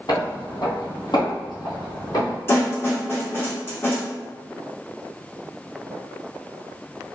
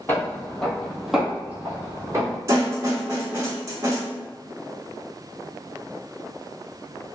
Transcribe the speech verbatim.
(no speech)